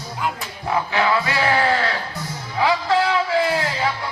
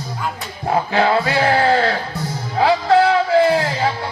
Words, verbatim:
তাকে হবে